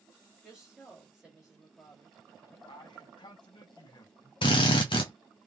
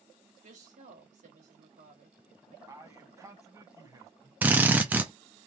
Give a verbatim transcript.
"Yourself," said Missus Micawber. "I constantly keep him."